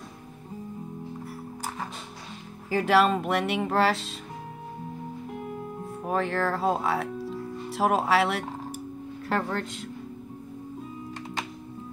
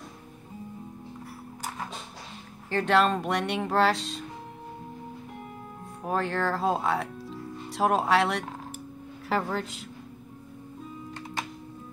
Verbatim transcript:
your down blending brush for your whole eye, total eyelid coverage.